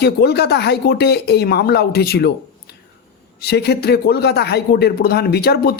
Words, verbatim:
কে কলকাতা হাইকোর্টে এই মামলা উঠেছিল। সেক্ষেত্রে কলকাতা হাইকোর্টের প্রধান বিচারপতি